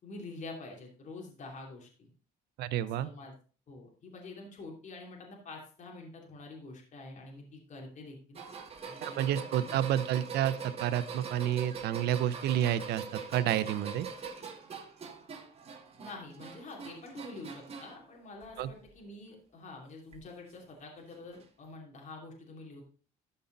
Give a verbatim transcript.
तुम्ही लिहिल्या पाहिजेत रोज दहा गोष्टी. अरे वाह! असं माझं हो, ही माझी एकदम छोटी आणि म्हणतात ना पाच ते दहा मिनिटात होणारी गोष्ट आहे आणि मी ती करते देखील. अच्छा, आणि म्हणजे स्वतःबद्दलच्या सकारात्मक आणि चांगल्या गोष्टी लिहायच्या असतात का डायरीमध्ये? नाही, म्हणजे हां, ते पण तुम्ही लिहू शकता. पण मला असं मग वाटतं, की मी हां, म्हणजे तुमच्याकडच्या स्वतःकडच्या जर अ, म्हण दहा गोष्टी तुम्ही लिहू